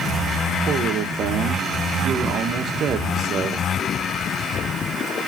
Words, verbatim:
Poor little thing. You were almost dead, he said.